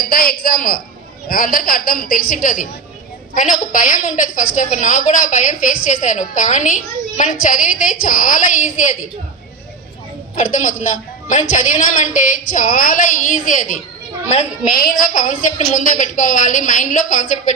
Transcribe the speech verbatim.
పెద్ద ఎగ్జామ్ అందరికి అర్థం తెలిసింటది, కానీ ఒక భయం ఉంటుంది. ఫస్ట్ ఆఫ్ ఆల్ నాకు కూడా ఆ భయం ఫేస్ చేశాను, కానీ మనం చదివితే చాలా ఈజీ, అది అర్థమవుతుందా? మనం చదివినామంటే చాలా ఈజీ. అది మనం మెయిన్ గా కాన్సెప్ట్ ముందే పెట్టుకోవాలి, మైండ్ లో కాన్సెప్ట్